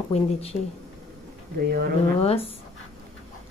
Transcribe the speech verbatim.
quindici. due euro. Dos.